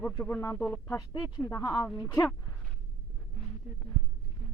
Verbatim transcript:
Burcu burnundan dolup taştığı için daha almayacağım.